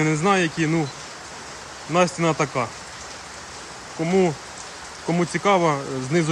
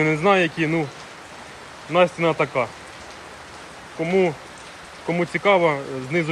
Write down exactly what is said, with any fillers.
Не знаю які, ну, Настіна така. Кому, кому цікаво, знизу